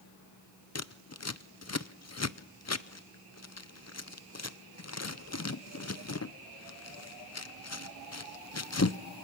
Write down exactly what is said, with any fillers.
(no speech)